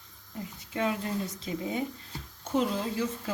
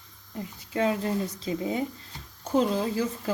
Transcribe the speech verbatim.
Evet, gördüğünüz gibi kuru yufka